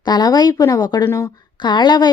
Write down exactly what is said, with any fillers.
తలవైపున ఒకడును కాళ్లవైపు